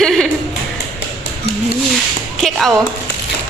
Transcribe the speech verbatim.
เทคเอา